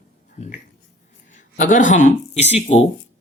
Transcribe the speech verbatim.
अगर हम इसी को